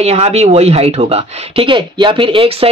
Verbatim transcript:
यहाँ भी वही हाइट होगा, ठीक है। या फिर एक साइड